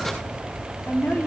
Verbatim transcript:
I know you